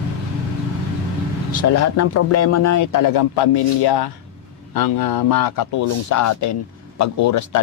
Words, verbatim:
Sa lahat ng problema na ay talagang pamilya ang uh, makakatulong sa atin pag oras talaga